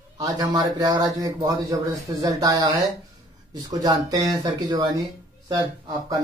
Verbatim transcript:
आज हमारे प्रयागराज में एक बहुत ही जबरदस्त रिजल्ट आया है, जिसको जानते हैं सर की जुबानी। सर आपका